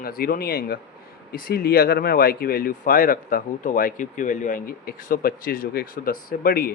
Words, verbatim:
Zero नहीं आएगा। इसीलिए अगर मैं y की वैल्यू फाइव रखता हूँ तो y क्यूब की वैल्यू आएंगी एक सौ पच्चीस, जो कि एक सौ दस से बड़ी है।